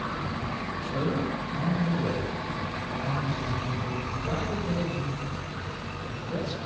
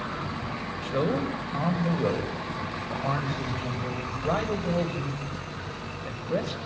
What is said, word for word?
Show on the road. Arms akimbo, flag of the G, and press